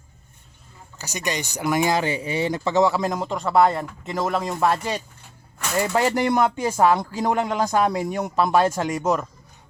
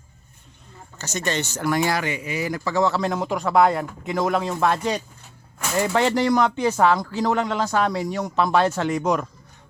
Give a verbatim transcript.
Kasi guys, ang nangyari, eh, nagpagawa kami ng motor sa bayan, kinulang yung budget. Eh, bayad na yung mga pyesa, ang kinulang na lang sa amin yung pambayad sa labor.